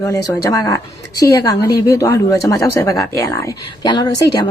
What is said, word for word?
ပြောလဲဆိုတော့ကျမကရှေ့ရက်ကငနေပေးသွားလို့တော့ကျမကြောက်ဆက်ဘက်ကပြန်လာတယ်ပြန်လာတော့စိတ်ထဲမှာ